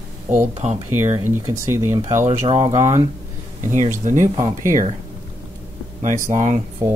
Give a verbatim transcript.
old pump here, and you can see the impellers are all gone. And here's the new pump here. Nice long full